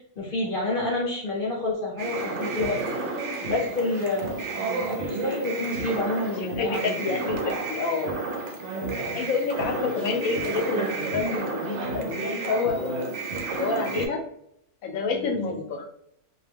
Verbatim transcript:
مفيد. يعني انا انا مش مليانه خالص على حاجه بس ال الصحي بيكون فيه بعمل جيم عايزه اقول لك عارفه كمان ايه هو بدور عليها ادوات المطبخ